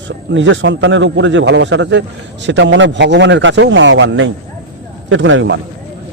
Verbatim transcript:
নিজের সন্তানের উপরে যে ভালোবাসাটা আছে সেটা মনে ভগবানের কাছেও মা বাবার নেই, এটুকুনি আমি মানি।